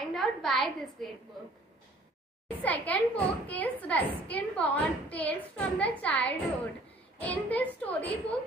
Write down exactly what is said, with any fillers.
Find out by this great book. The second book is Ruskin Bond, Tales from the Childhood. In this storybook,